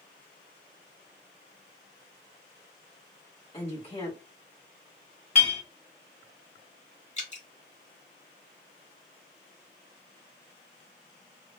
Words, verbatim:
And you can't